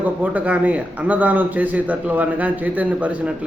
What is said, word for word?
ఒక పూట కానీ అన్నదానం చేసేటట్లు వాడిని కానీ చైతన్యపరిచినట్లు